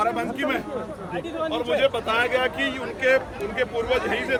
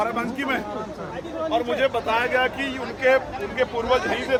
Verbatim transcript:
बाराबंकी में, और मुझे बताया गया कि उनके उनके पूर्वज यहीं से